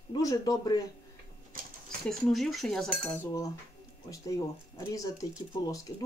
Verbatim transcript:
Дуже добре з тих ножів, що я заказувала. Ось його, різати ті полоски.